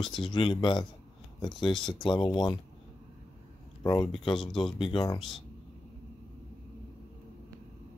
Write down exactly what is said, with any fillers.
Boost is really bad, at least at level one, probably because of those big arms.